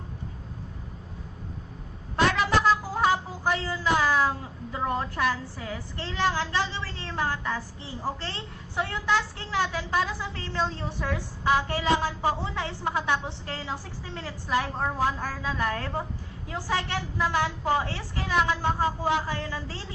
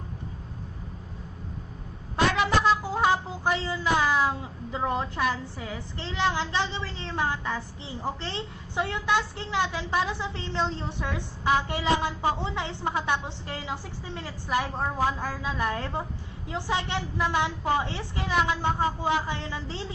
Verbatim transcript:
Para makakuha po kayo ng draw chances, kailangan gagawin niyo yung mga tasking, okay? So, yung tasking natin para sa female users, uh, kailangan po, una is makatapos kayo ng sixty minutes live or one hour na live. Yung second naman po is kailangan makakuha kayo ng daily